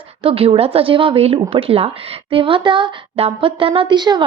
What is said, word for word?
तो घेवडाचा जेव्हा वेल उपटला तेव्हा त्या दाम्पत्यांना अतिशय